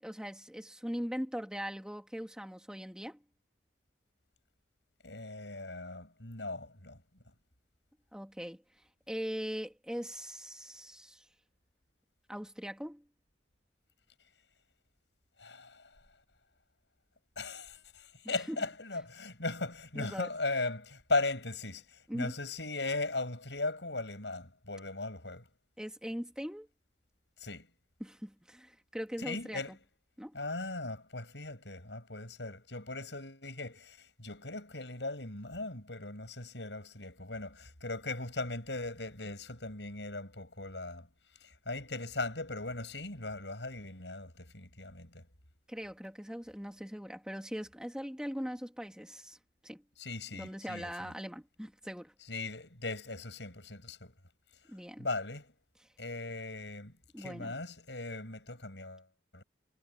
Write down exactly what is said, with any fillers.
O sea, es, es un inventor de algo que usamos hoy en día. Eh, no, no, no. Ok. Eh, ¿es austriaco? No, no, no. No sabes. eh, paréntesis. No Ujú. sé si es austríaco o alemán. Volvemos al juego. ¿Es Einstein? Sí. Creo que es Sí, austriaco, er- ¿no? Ah, pues fíjate, ah, puede ser. Yo por eso dije, yo creo que él era alemán, pero no sé si era austríaco. Bueno, creo que justamente de, de- de eso también era un poco la... Ah, interesante, pero bueno, sí, lo, lo has adivinado definitivamente. Creo, creo que es aus- no estoy segura, pero sí es, es el de alguno de esos países, sí, Sí, sí, donde se sí, habla definitivamente. alemán, seguro. Sí, de, de eso cien por ciento seguro. Bien, Vale. eh, ¿qué bueno, más? Eh, me toca a mí ahora.